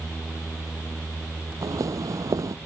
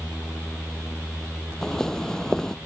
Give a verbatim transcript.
(no speech)